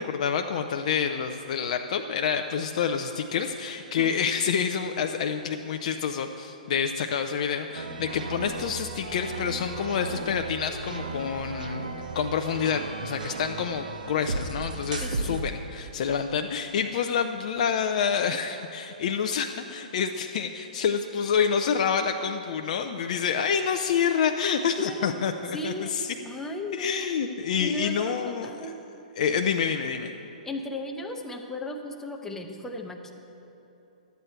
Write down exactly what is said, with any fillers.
Acordaba como tal de los del laptop, era pues esto de los stickers, que se hizo, hay un clip muy chistoso de sacado ese video, de que pone estos stickers, pero son como de estas pegatinas como con, con profundidad, o sea que están como gruesas, ¿no? Entonces suben, se levantan, y pues la, la ilusa este, se los puso y no cerraba la compu, ¿no? Dice, ay, no cierra. Sí, sí. Ay, y, y no... Eh, dime, dime, dime. Entre ellos me acuerdo justo lo que le dijo del maqui.